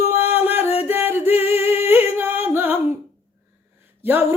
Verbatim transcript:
Dualar ederdin anam, yavrum.